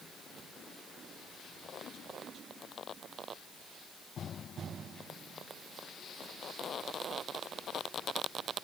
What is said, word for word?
(no speech)